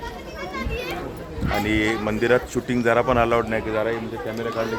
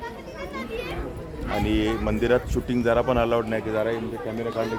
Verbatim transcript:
आणि मंदिरात शूटिंग जरा पण अलाउड नाही की जरा म्हणजे कॅमेरा काढले